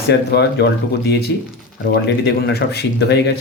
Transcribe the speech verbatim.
দেওয়ার জলটুকু দিয়েছি আর অলরেডি দেখুন না সব সিদ্ধ হয়ে গেছে।